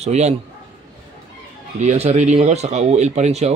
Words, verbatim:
So yan. Hindi yan sarili mga guys, saka O L pa rin siya.